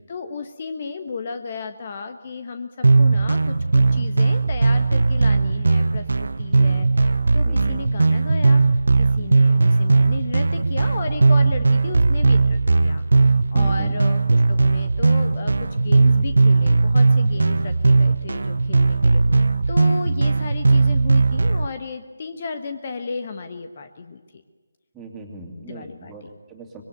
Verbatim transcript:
तो उसी में बोला गया था कि हम सबको ना कुछ-कुछ चीज़ें तैयार करके लानी है, प्रस्तुति है। तो हुँ, किसी ने हुँ। गाना गाया, किसी ने जैसे मैंने नृत्य किया और एक और लड़की थी उसने भी नृत्य किया। हुँ, और हुँ। कुछ लोगों ने तो अ, कुछ गेम्स भी खेले, बहुत से गेम्स रखे गए थे जो खेलने के लिए। तो ये सारी चीज़ें हुई थी और ये तीन चार दिन पहले हमारी ये पार्टी हुई थी, हुँ, हुँ, हुँ। नहीं, दिवाली बहुत पार्टी। अच्छा मैं सम